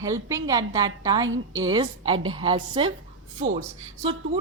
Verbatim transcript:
helping at that time is adhesive force. So two